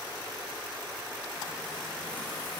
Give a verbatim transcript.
(no speech)